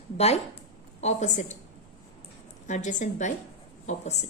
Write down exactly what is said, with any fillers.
by opposite. Adjacent by opposite.